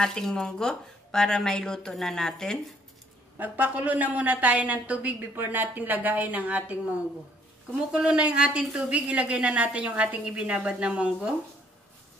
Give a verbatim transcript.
ating munggo para mailuto na natin. Magpakulo na muna tayo ng tubig before natin lagayin ang ating munggo. Kumukulo na yung ating tubig, ilagay na natin yung ating ibinabad na munggo.